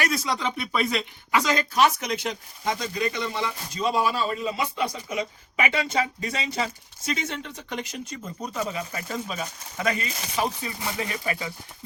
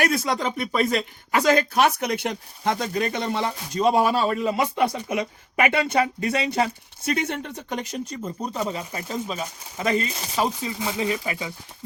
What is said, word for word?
दिसला तर आपले पैसे, असं हे खास कलेक्शन. हा तर ग्रे कलर मला जीवाभावानं आवडलेला, मस्त असा कलर, पॅटर्न छान, डिझाईन छान. सिटी सेंटरचं कलेक्शनची भरपूरता बघा, पॅटर्न्स बघा. आता ही साऊथ सिल्क मधले हे पॅटर्न